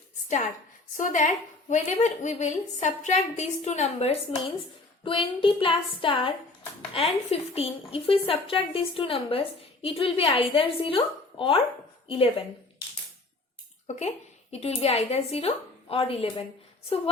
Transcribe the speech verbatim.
star. So that whenever we will subtract these two numbers, means twenty plus star and fifteen, if we subtract these two numbers, it will be either zero or eleven. Okay, it will be either zero or eleven. So what